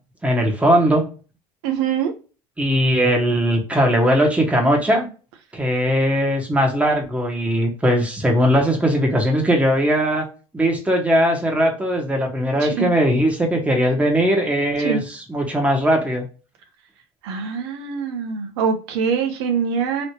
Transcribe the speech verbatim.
en el fondo, Ujú. y el cable vuelo Chicamocha, que es más largo y pues según las especificaciones que yo había visto ya hace rato, desde la primera vez que Sí, me dijiste que querías venir, sí. es mucho más rápido. Ah, ok, genial.